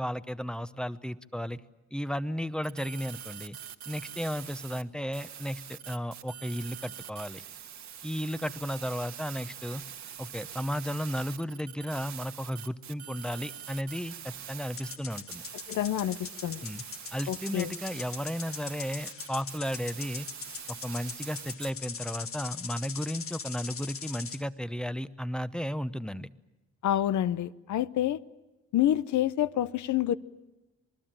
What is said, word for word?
వాళ్ళకేదన్నా అవసరాలు తీర్చుకోవాలి. ఇవన్నీ గూడా జరిగినియనుకోండి. నెక్స్ట్ ఏమనిపిస్తదంటే నెక్స్ట్ ఆహ్, ఒక ఇల్లు కట్టుకోవాలి. ఈ ఇల్లు కట్టుకున్న తర్వాత నెక్స్ట్ ఓకే. సమాజంలో నలుగురి దగ్గర మనకొక గుర్తింపుండాలి అనేది ఖచ్చితంగా అనిపిస్తూనే ఉంటుంది. ఖచ్చితంగా అనిపిస్తుంది. హ్మ్. ఓకే. అల్టిమేట్‌గా ఎవరైనా సరే పాకులాడేది ఒక మంచిగా సెటిల్ అయిపోయిన తర్వాత మన గురించి ఒక నలుగురికి మంచిగా తెలియాలి అన్నదే ఉంటుందండి. అవునండి. అయితే మీరు చేసే ప్రొఫెషన్ గురించి